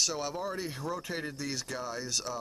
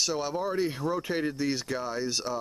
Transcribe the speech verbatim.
So I've already rotated these guys. Uh,